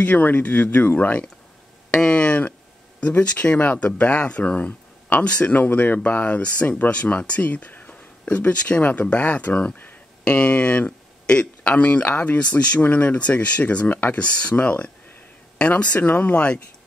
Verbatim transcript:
getting ready to do, right? And the bitch came out the bathroom. I'm sitting over there by the sink brushing my teeth. This bitch came out the bathroom, and it, I mean, obviously she went in there to take a shit because I could smell it. And I'm sitting there, I'm like,